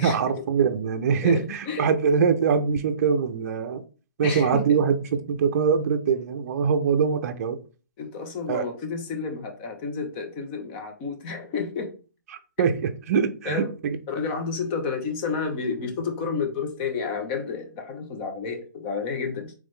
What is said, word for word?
حرفيا يعني واحد في واحد بيشوط كده من ماشي معدي، واحد بيشوط من البلكونه قدر التاني يعني. هو الموضوع مضحك قوي. انت اصلا لو نطيت السلم هت... هتنزل تنزل هتموت. فاهم؟ الراجل عنده ستة وتلاتين سنة بي- بيشوط الكرة من الدور التاني، يعني بجد ده حاجة خزعبلية خزعبلية جدا.